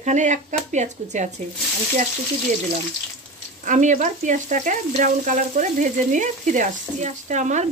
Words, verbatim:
এখানে এক কাপ পেঁয়াজ কুচি আছে, আমি পেঁয়াজ কুচি দিয়ে দিলাম। আমি এবার পেঁয়াজটাকে ব্রাউন কালার করে ভেজে নিয়ে ফিরে আসছি। পেঁয়াজটা আমার